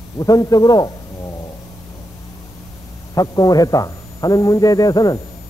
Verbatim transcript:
우선적으로 어, 작공을 했다 하는 문제에 대해서는